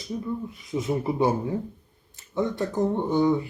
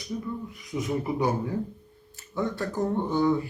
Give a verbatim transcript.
w stosunku do mnie, ale taką